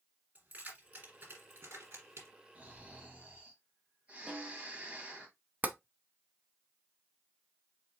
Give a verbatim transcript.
(no speech)